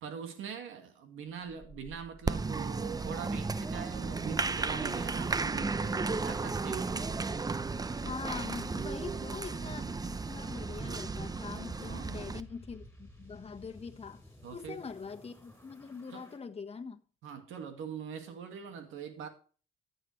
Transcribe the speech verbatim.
पर उसने बिना बिना मतलब थोड़ा भी हिचकाए, बिना जलाने के जबरदस्ती बहादुर भी था, तो उसे फिर मरवा दिया, मतलब बुरा तो लगेगा ना। हाँ चलो, तुम ऐसे बोल रही हो ना, तो एक बात